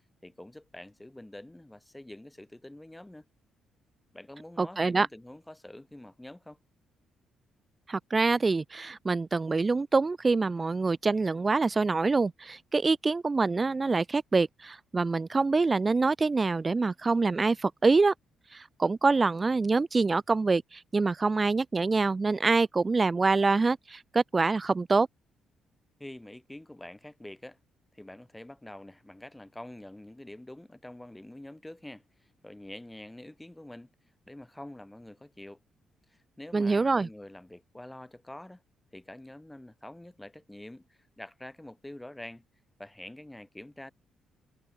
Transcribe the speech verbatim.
thì cũng giúp bạn giữ bình tĩnh và xây dựng cái sự tự tin với nhóm nữa. Bạn có muốn OK nói về đó. những tình huống khó xử khi mà họp nhóm không? Thật ra thì mình từng bị lúng túng khi mà mọi người tranh luận quá là sôi nổi luôn. Cái ý kiến của mình á, nó lại khác biệt và mình không biết là nên nói thế nào để mà không làm ai phật ý đó. Cũng có lần á, nhóm chia nhỏ công việc nhưng mà không ai nhắc nhở nhau nên ai cũng làm qua loa hết. Kết quả là không tốt. Khi mà ý kiến của bạn khác biệt á, thì bạn có thể bắt đầu nè bằng cách là công nhận những cái điểm đúng ở trong quan điểm của nhóm trước ha, rồi nhẹ nhàng nêu ý kiến của mình để mà không làm mọi người khó chịu. Nếu Mình hiểu mà rồi. mọi người làm việc qua lo cho có đó, thì cả nhóm nên là thống nhất lại trách nhiệm, đặt ra cái mục tiêu rõ ràng và hẹn cái ngày kiểm tra